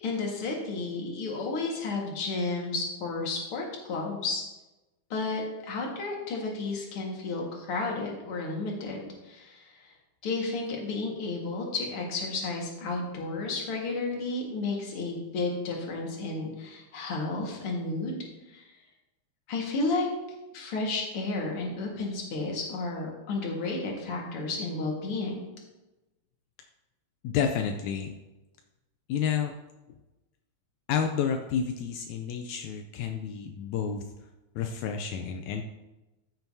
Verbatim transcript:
In the city, you always have gyms or sport clubs, but outdoor activities can feel crowded or limited. Do you think being able to exercise outdoors regularly makes a big difference in health and mood? I feel like fresh air and open space are underrated factors in well being. Definitely. You know, outdoor activities in nature can be both refreshing and